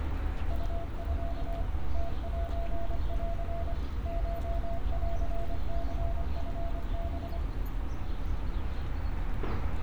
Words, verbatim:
(no speech)